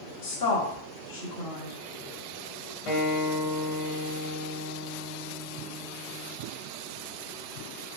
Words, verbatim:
Stop, she cried.